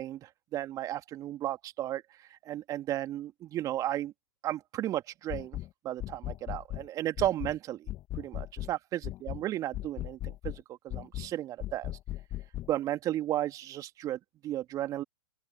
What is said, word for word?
then my afternoon blocks start, and and then you know I I'm pretty much drained by the time I get out, and and it's all mentally pretty much. It's not physically. I'm really not doing anything physical because I'm sitting at a desk, but mentally wise, just dre- the adrenaline.